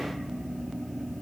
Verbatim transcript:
(no speech)